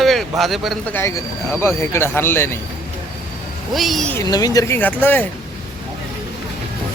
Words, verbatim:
वेळ भाजेपर्यंत काय बघ इकडे हाणलंय नाही. नवीन जर्किंग घातलं.